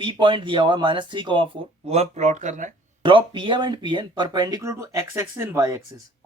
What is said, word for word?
P point दिया हुआ है माइनस थ्री कॉमा फोर, वो हमें प्लॉट करना है। Draw P M and P N perpendicular to x axis and Y axis.